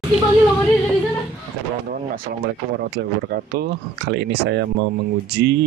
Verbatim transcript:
Teman-teman, assalamualaikum warahmatullahi wabarakatuh. Kali ini saya mau menguji